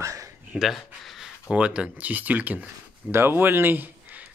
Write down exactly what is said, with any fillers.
Да? Вот он, Чистюлькин. Довольный.